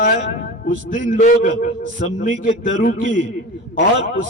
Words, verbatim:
उस दिन लोग सम्मी के दरू की और उस